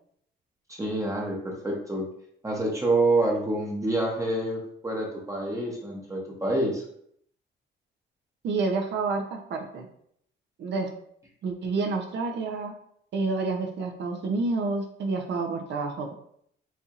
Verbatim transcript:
Sí, dale, perfecto. ¿Has hecho algún viaje fuera de tu país o dentro de tu país? Y he viajado a hartas partes. Des- Viví en Australia, he ido varias veces a Estados Unidos, he viajado por trabajo